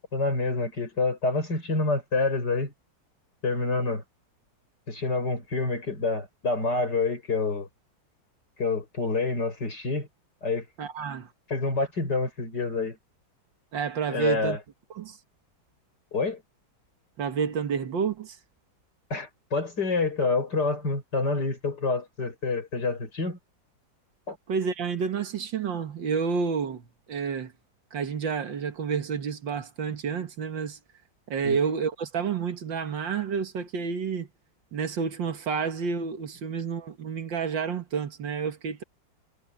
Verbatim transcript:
Tô na mesma aqui. Tô, tava assistindo umas séries aí, terminando, assistindo algum filme aqui da, da Marvel aí que eu, que eu pulei e não assisti. Aí Ah, fiz um batidão esses dias aí. é pra ver É, Thunderbolts? oi? Pra ver Thunderbolts? Pode ser, então, é o próximo, tá na lista, é o próximo. Você, você, você já assistiu? Pois é, eu ainda não assisti não. Eu, é, a gente já, já conversou disso bastante antes, né? Mas é, Sim. eu, eu gostava muito da Marvel, só que aí nessa última fase o- os filmes não, não me engajaram tanto, né? Eu fiquei